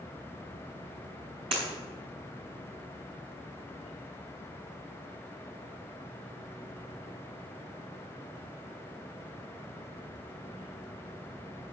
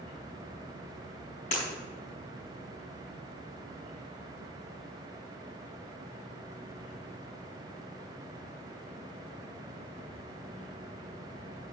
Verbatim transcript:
(no speech)